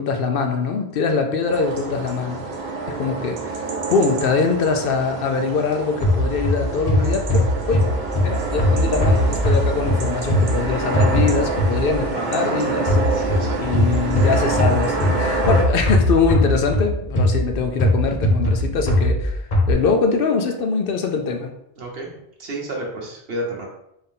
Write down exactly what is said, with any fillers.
la mano, ¿no? Tiras la piedra y ocultas la mano. Es como que, ¡pum!, te adentras a averiguar algo que podría ayudar a toda la humanidad, pero, uy, ya escondí la mano, estoy acá con información que podría salvar vidas, que podría mejorar vidas, y ya se salva esto. Bueno, estuvo muy interesante, pero sí me tengo que ir a comer, tengo hambrecita, así que eh, luego continuamos, está muy interesante el tema. Ok, sí, sale pues, cuídate, hermano.